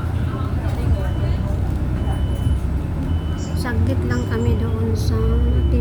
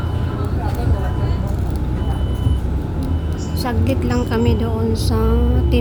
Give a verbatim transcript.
Saglit lang kami doon sa